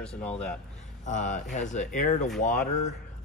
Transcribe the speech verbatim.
and all that. Uh, it has an air to water